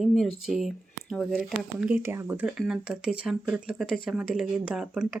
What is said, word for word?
मिरची वगैरे टाकून घेते अगोदर. नंतर ते छान परतलं का त्याच्यामध्ये लगेच डाळ पण टाक